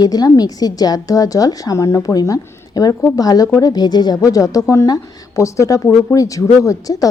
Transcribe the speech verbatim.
দিয়ে দিলাম মিক্সির জার ধোয়া জল সামান্য পরিমাণ। এবার খুব ভালো করে ভেজে যাব যতক্ষণ না পোস্তটা পুরোপুরি ঝুড়ো হচ্ছে।